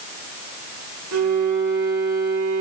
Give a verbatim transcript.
(no speech)